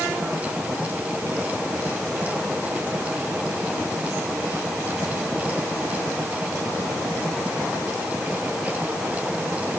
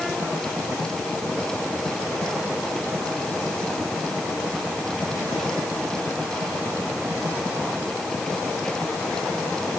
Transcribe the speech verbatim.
(no speech)